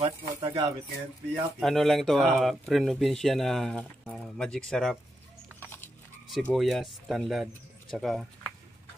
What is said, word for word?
What mo tagamit ngayon? Ano lang ito, uh, Provincia na uh, magic sarap, sibuyas, tanlad, at saka